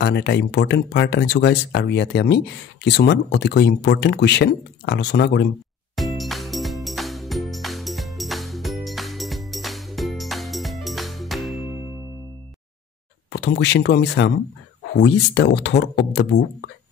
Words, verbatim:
আন এটা important part আনিছো guys আৰু ইয়াতে আমি কিছুমান অতিকৈ ইম্পৰ্টেন্ট কোৱেশ্চন আলোচনা কৰিম প্ৰথম কোৱেশ্চনটো আমি চাম who is the author of the book